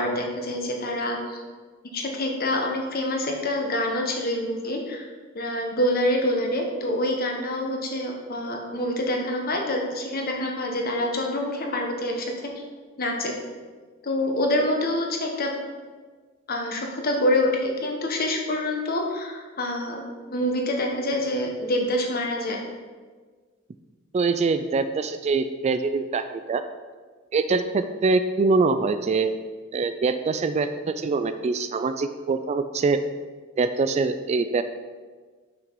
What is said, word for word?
আর দেখা যায় যে তারা একসাথে একটা অনেক ফেমাস একটা গানও ছিল এই মুভির আ 'ডোলারে ডোলারে' তো ওই গানটাও হচ্ছে আ মুভিতে দেখানো হয়। তো সেখানে দেখানো হয় যে তারা 'চন্দ্রমুখী' আর 'পার্বতী' একসাথে নাচে। তো ওদের মধ্যেও হচ্ছে একটা আ সখ্যতা গড়ে ওঠে। কিন্তু শেষ পর্যন্ত আ মুভিতে দেখা যায় যে দেবদাস মারা যায়। তো এই যে দেবদাসের যে ট্র্যাজেডির কাহিনীটা, এটার ক্ষেত্রে কি মনে হয় যে এ দেবদাসের ব্যর্থতা ছিল নাকি সামাজিক প্রথা হচ্ছে দেবদাসের এই ব্যর্থতা?